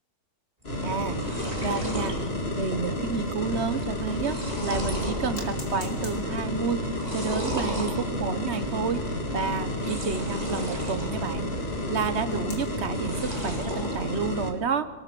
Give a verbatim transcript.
À, thật ra nha, thì những cái nghiên cứu lớn cho thấy á, là mình chỉ cần tập khoảng từ hai mươi cho đến ba mươi phút mỗi ngày thôi và duy trì năm lần một tuần nha bạn, là đã đủ giúp cải thiện sức khỏe và tâm trạng luôn rồi đó.